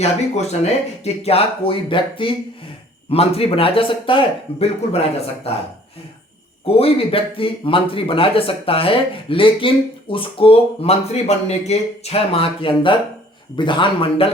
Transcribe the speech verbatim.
यह भी क्वेश्चन है कि क्या कोई व्यक्ति मंत्री बनाया जा सकता है? बिल्कुल बनाया जा सकता है। कोई भी व्यक्ति मंत्री बनाया जा सकता है, लेकिन उसको मंत्री बनने के छह माह के अंदर विधानमंडल